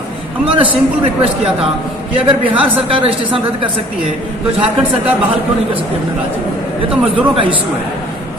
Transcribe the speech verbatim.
हमने simple request किया था कि अगर बिहार सरकार रजिस्ट्रेशन रद्द कर सकती है तो झारखंड सरकार बहाल क्यों नहीं कर सकती अपने राज्य में। ये तो मजदूरों का इशू है।